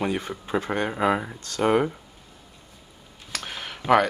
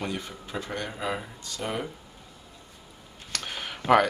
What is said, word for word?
when you prepare. Alright, so alright,